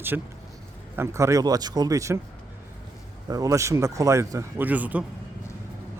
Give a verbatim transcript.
için hem karayolu açık olduğu için e, ulaşım da kolaydı, ucuzdu.